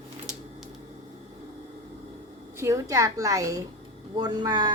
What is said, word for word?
คิ้วจากไหล่วนมา